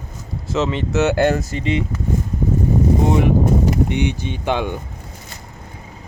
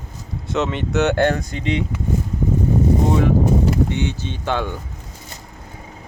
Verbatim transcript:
So meter L C D full digital.